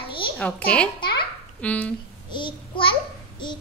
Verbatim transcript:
Oke. Okay. Mm. Equal